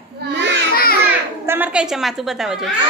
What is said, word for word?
તમારે કઈ છે માથું બતાવો છો?